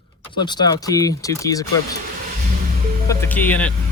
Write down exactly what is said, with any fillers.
Flip style key, two keys equipped. Put the key in it.